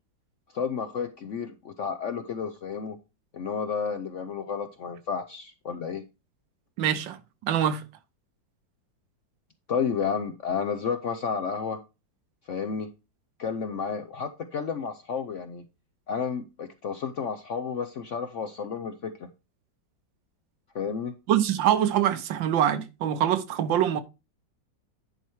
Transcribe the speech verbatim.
بس تقعد مع اخويا الكبير وتعقله كده وتفهمه ان هو ده اللي بيعمله غلط وما ينفعش، ولا ايه؟ ماشي يا عم، انا موافق. طيب يا عم انا ازورك مثلا على قهوة، فاهمني، اتكلم معاه وحتى اتكلم مع اصحابه يعني. انا تواصلت مع اصحابه بس مش عارف اوصل لهم الفكرة، فاهمني. بص، صحابه صحابه هيستحملوه عادي، هم خلاص تقبلوا.